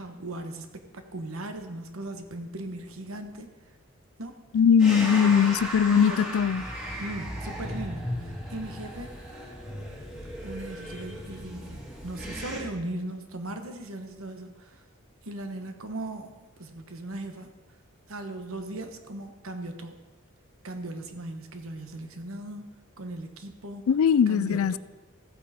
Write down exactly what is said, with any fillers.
jaguares espectaculares, unas cosas así para imprimir gigante, ¿no? Me imagino, súper bonito todo. Mm, súper lindo. Y mi jefe eh, y nos hizo reunirnos, tomar decisiones y todo eso. Y la nena como, pues porque es una jefa, a los dos días como cambió todo. Cambió las imágenes que yo había seleccionado con el equipo. Ay, desgracia.